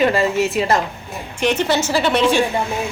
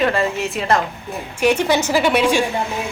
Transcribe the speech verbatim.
ചേച്ചി കേട്ടോ. ചേച്ചി പെൻഷനൊക്കെ മേടിച്ചു